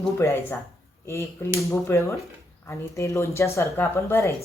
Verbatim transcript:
लिंबू पिळायचा, एक लिंबू पिळवून आणि ते लोणच्यासारखं आपण भरायचं.